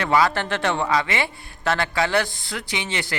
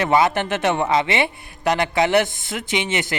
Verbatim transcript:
వాతంతట అవే తన colours change చేస్తాయి.